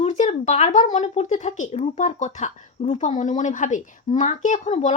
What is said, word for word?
সূর্যের বারবার মনে পড়তে থাকে রূপার কথা। রূপা মনে মনে ভাবে মাকে এখন বলা